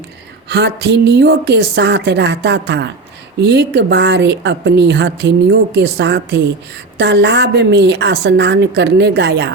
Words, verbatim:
हथिनियों के साथ रहता था। एक बार अपनी हथिनियों के साथ तालाब में स्नान करने गया।